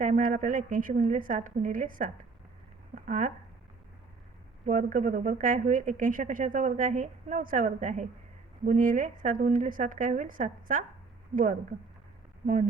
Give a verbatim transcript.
काय मिळालं आपल्याला एक्क्याऐंशी गुणिले सात गुणिले सात आर वर्ग बरोबर काय होईल एक्क्याऐंशी कशाचा वर्ग आहे नऊचा वर्ग आहे गुणिले सात गुणिले सात काय होईल सातचा वर्ग म्हणून